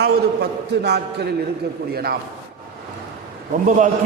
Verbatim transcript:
அதாவது பத்து நாட்களில் இருக்கக்கூடிய நாம் ரொம்ப பாக்கி